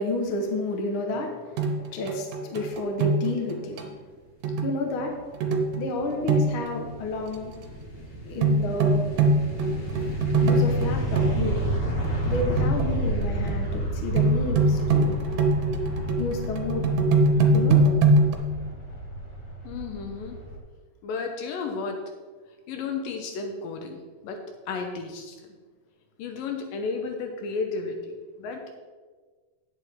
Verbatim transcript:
user's mood, you know that, just before they deal with you. You know that they always have along in the use of laptop, they will have me in my hand to see the memes, to use the mood, you know. Mm-hmm. But you know what? You don't teach them coding, but I teach them. You don't enable the creativity, but